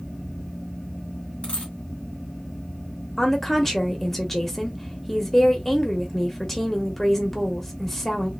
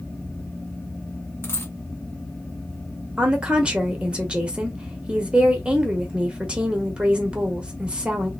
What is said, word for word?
On the contrary, answered Jason, he is very angry with me for taming the brazen bulls and sowing